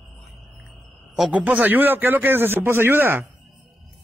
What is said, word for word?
¿Ocupas ayuda o qué es lo que es? ¿Ocupas ayuda?